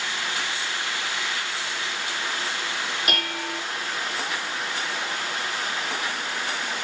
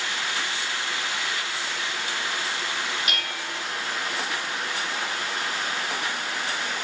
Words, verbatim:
(no speech)